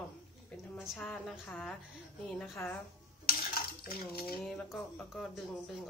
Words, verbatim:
เป็นธรรมชาตินะคะนี่นะคะเป็นอย่างนี้แล้วก็แล้วก็ดึงดึง